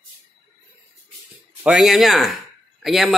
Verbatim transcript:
Thôi anh em nhá, anh em